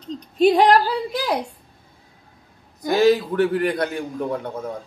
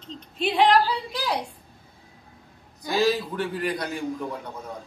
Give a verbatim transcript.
फिर हेरा फेरी केस সেই ঘুরে ফিরে খালি উল্টো পাল্টা কথা বলে